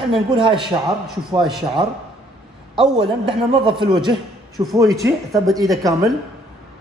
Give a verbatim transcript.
احنا نقول هاي الشعر، شوفوا هاي الشعر. اولا نحن ننظف الوجه، شوفوا هيك ثبت ايده كامل.